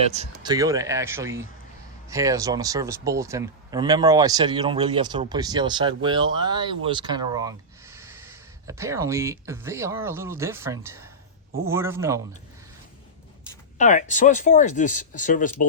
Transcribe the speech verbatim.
that Toyota actually has on a service bulletin. Remember how I said you don't really have to replace the other side? Well, I was kind of wrong. Apparently, they are a little different. Who would have known? All right, so as far as this service bulletin,